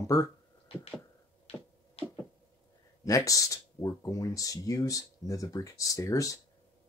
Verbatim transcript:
bumper. Next, we're going to use nether brick stairs.